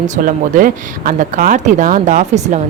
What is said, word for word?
சொல்லும் போது அந்த கார்த்தி தான் அந்த ஆஃபீஸில் வந்து